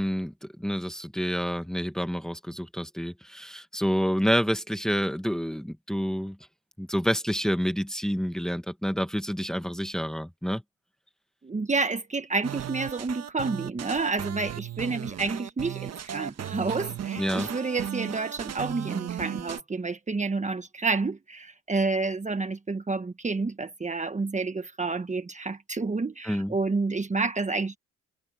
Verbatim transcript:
Hm, d ne, dass du dir ja 'ne Hebamme rausgesucht hast, die so, ne, westliche du du so westliche Medizin gelernt hat, ne? Da fühlst du dich einfach sicherer, ne? Ja, es geht eigentlich mehr so um die Kombi, ne? Also, weil ich will nämlich eigentlich nicht ins Krankenhaus. Ja. Ich würde jetzt hier in Deutschland auch nicht in 'n Krankenhaus gehen, weil ich bin ja nun auch nicht krank, äh, sondern ich bin kaum 'n Kind, was ja unzählige Frauen jeden Tag tun. Mhm. Und ich mag das eigentlich